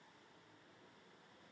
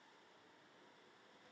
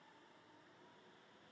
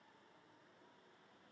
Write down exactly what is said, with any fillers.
(no speech)